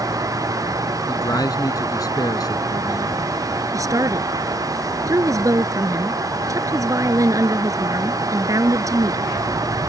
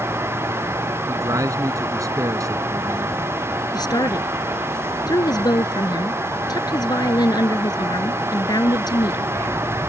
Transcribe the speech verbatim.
He drives me to despair, said Pauline. He started, threw his bow from him, tucked his violin under his arm, and bounded to meet her.